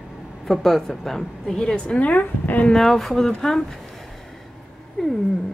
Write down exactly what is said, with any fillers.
for both of them. The heater's in there, and now for the pump. Hmm.